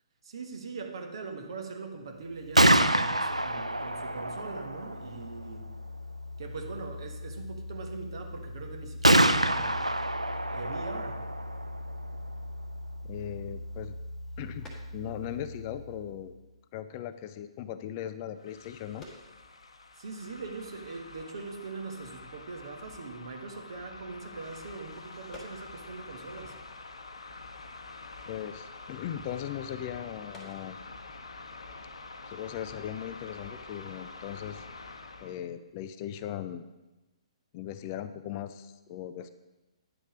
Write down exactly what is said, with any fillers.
Sí, sí, sí, y aparte a lo mejor hacerlo compatible ya con, con su consola, ¿no? Y que pues bueno, es, es un poquito más limitado porque creo que ni siquiera eh, V R. Eh, pues no, no he investigado, pero creo que la que sí es compatible es la de PlayStation, ¿no? Sí, sí, sí, de, ellos, eh, de hecho ellos tienen hasta sus propias gafas y Microsoft ya comienza a quedarse un poquito atrás en esa cuestión de consolas. Pues entonces no sería, o sea, sería muy interesante que entonces eh, PlayStation investigara un poco más o des-